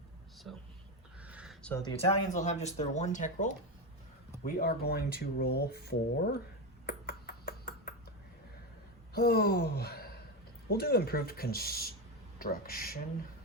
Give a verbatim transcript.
So, so the Italians will have just their one tech roll. We are going to roll for, oh, we'll do improved construction.